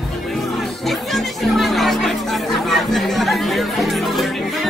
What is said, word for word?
As soon as you